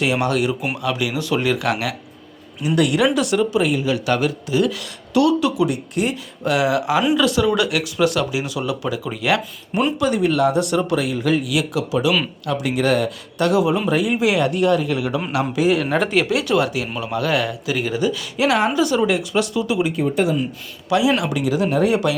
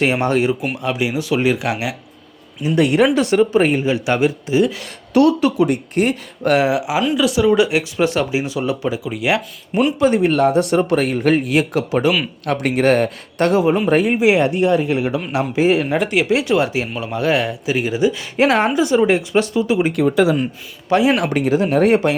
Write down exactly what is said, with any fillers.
நிச்சயமாக இருக்கும் அப்படின்னு சொல்லியிருக்காங்க. இந்த இரண்டு சிறப்பு ரயில்கள் தவிர்த்து தூத்துக்குடிக்கு அன்ரிசர்வ்டு எக்ஸ்பிரஸ் அப்படின்னு சொல்லப்படக்கூடிய முன்பதிவில்லாத சிறப்பு ரயில்கள் இயக்கப்படும் அப்படிங்கிற தகவலும் ரயில்வே அதிகாரிகளிடம் நாம் பே நடத்திய பேச்சுவார்த்தையின் மூலமாக தெரிகிறது. ஏன்னா அன்ரிசர்வ்டு எக்ஸ்பிரஸ் தூத்துக்குடிக்கு விட்டதன் பயன் அப்படிங்கிறது நிறைய பயன்